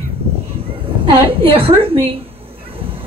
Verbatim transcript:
Uh, it hurt me